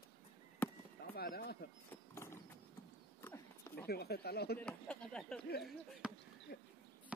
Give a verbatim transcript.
Tama na. Hindi mo ka talon.